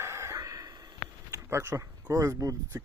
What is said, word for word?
Так що когось буде цікаво.